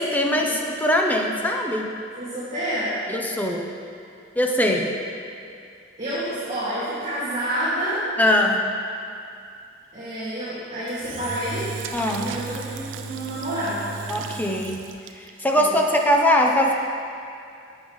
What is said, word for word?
tem mais estruturamento, sabe? Você solteira? Eu sou. Eu sei. Eu, ó, eu fui casada. Ah. É, eu, aí eu separei. Ah. Eu fui namorada. Ok. Você gostou de ser casada?